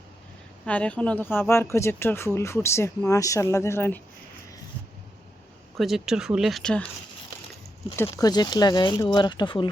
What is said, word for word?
আর এখনও দেখো আবার প্রজেক্টর ফুল ফুটছে, মাশাআল্লাহ দেখরানি প্রজেক্টর ফুল একটা এটা প্রজেক্ট লাগাইল ও আর একটা ফুল